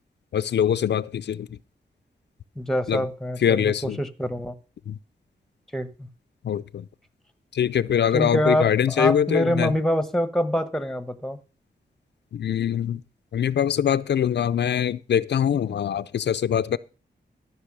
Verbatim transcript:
बस लोगों से बात कीजिए, जैसा मतलब आप कहें सर, मैं फियरलेस। कोशिश करूंगा। ठीक है। ओके। ठीक है, फिर अगर ठीक है, आपको आप गाइडेंस चाहिए हुए आप तो मेरे मैं, मम्मी पापा से कब बात करेंगे, आप बताओ। हम्म, मम्मी पापा से बात कर लूंगा मैं। देखता हूँ, हाँ, आपके सर से बात कर।